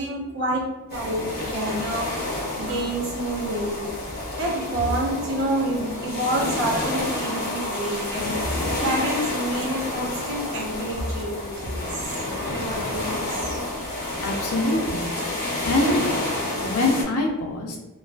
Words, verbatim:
quite tired piano gains mobility. At bonds, you know, the bonds are easily having remain constant angularity. Absolutely. And when I paused,